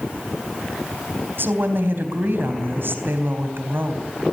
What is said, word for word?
So when they had agreed on this, they lowered the rope.